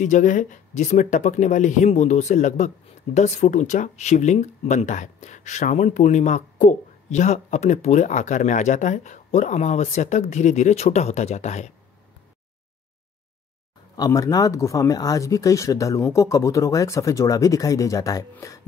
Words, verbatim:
जगह है जिसमें टपकने वाली हिम बूंदों से लगभग दस फुट ऊंचा शिवलिंग बनता है। श्रावण पूर्णिमा को यह अपने पूरे आकार में आ जाता है और अमावस्या तक धीरे धीरे छोटा होता जाता है। अमरनाथ गुफा में आज भी कई श्रद्धालुओं को कबूतरों का एक सफेद जोड़ा भी दिखाई दे जाता है।